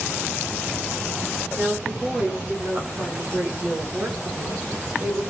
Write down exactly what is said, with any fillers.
Now, if the boy was developed by a great deal of work, they would